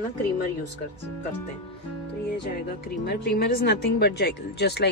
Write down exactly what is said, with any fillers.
ना creamer use कर करते हैं। तो ये जाएगा creamer. Creamer is nothing but just like